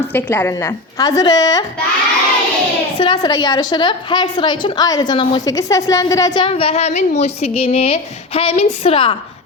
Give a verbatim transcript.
İsteklerinden. Hazırıq. Bəli. Sıra sıra yarışırıq. Hər sıra üçün ayrıca musiqi səsləndirəcəm və həmin musiqini həmin sıra